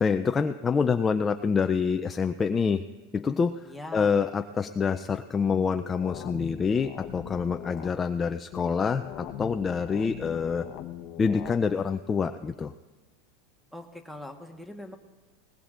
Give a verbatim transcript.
Nah, itu kan kamu udah mulai nerapin dari SMP nih. Itu tuh, Iya. eee, atas dasar kemauan kamu sendiri ataukah memang ajaran dari sekolah atau dari, eee, didikan dari orang tua gitu? Oke, kalau aku sendiri memang